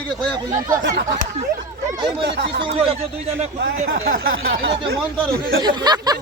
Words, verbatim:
के खोया फुलिन्छ है मैले चिसो हुन्छ दुईजना खुट्टी मन त